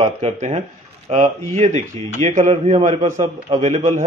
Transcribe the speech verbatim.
बात करते हैं। आ, ये देखिए, ये कलर भी हमारे पास अब अवेलेबल है।